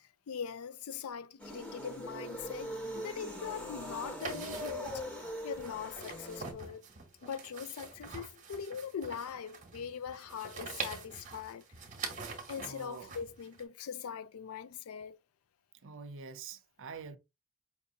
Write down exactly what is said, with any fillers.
Yes, society created a mindset that if you are not rich, you're not successful. But true success is living a life where your heart is satisfied instead of Oh, listening to society mindset. oh yes, I agree.